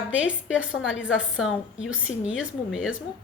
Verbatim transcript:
despersonalização e o cinismo mesmo.